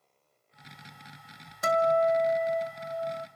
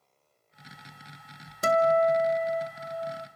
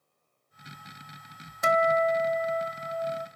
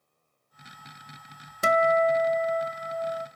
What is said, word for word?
(no speech)